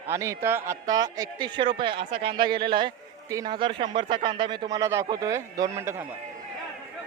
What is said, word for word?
आणि इथं आत्ता एकतीसशे रुपये असा कांदा गेलेला आहे. तीन हजार शंभरचा कांदा मी तुम्हाला दाखवतोय. दोन मिनटं थांबा.